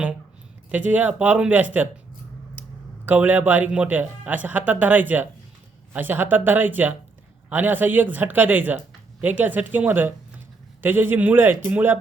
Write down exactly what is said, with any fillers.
त्याच्या ज्या पारुंब्या असतात, कवळ्या बारीक मोठ्या, अशा हातात धरायच्या, अशा हातात धरायच्या आणि असा एक झटका द्यायचा. एका झटकेमध्ये त्याच्या जी मुळे आहेत ती मुळे